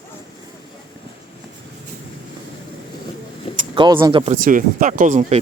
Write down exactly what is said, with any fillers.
Ковзанка працює. Так, ковзанка.